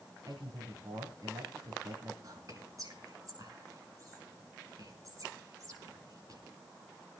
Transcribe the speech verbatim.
Item thirty-four, electric equipment. Look into its eyes. It sees right